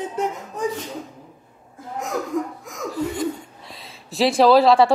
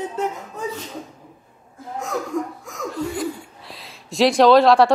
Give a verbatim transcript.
Gente, hoje ela tá tão